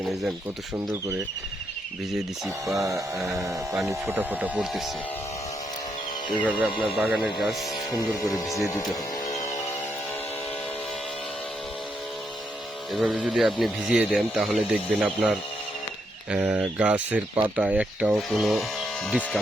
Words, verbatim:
দেখেন কত সুন্দর করে ভিজিয়ে দিছি, পা পানি ফোটা ফোটা পড়তেছে। এইভাবে আপনার বাগানের গাছ সুন্দর করে ভিজিয়ে দিতে হবে। এভাবে যদি আপনি ভিজিয়ে দেন তাহলে দেখবেন আপনার গাছের পাতা একটাও কোনো ডিসকালার